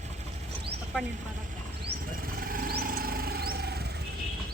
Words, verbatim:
ಪನ್ನೀರ್ ಪದಾರ್ಥ